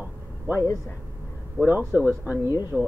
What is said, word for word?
Why is that? What also was unusual